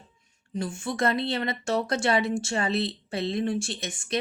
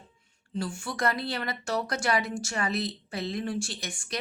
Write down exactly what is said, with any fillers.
నువ్వు కానీ ఏమైనా తోక జాడించాలి, పెళ్లి నుంచి ఎస్కేప్